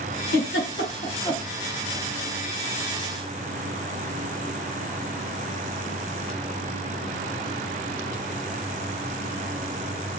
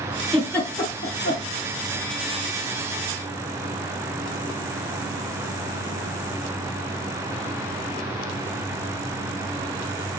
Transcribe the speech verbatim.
(no speech)